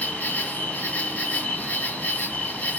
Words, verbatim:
(no speech)